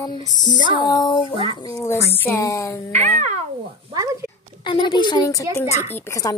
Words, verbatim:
Um, so, no, listen. Ow! Why would you? I'm gonna be finding something to eat because I'm